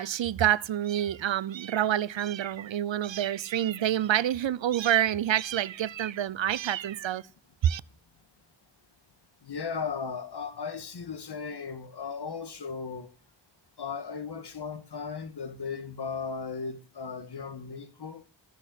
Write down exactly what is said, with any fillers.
She got to meet um, Raúl Alejandro in one of their streams. They invited him over, and he actually like gifted them iPads and stuff. Yeah, I, I see the same. Uh, also, I, I watched one time that they invite uh, John Miko.